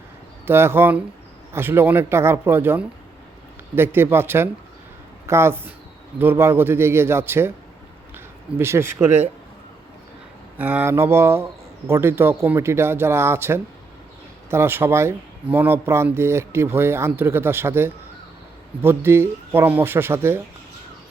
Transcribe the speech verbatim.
তো এখন আসলে অনেক টাকার প্রয়োজন, দেখতেই পাচ্ছেন কাজ দুর্বার গতিতে এগিয়ে যাচ্ছে। বিশেষ করে নবগঠিত কমিটিটা যারা আছেন তারা সবাই মনোপ্রাণ দিয়ে অ্যাক্টিভ হয়ে আন্তরিকতার সাথে বুদ্ধি পরামর্শের সাথে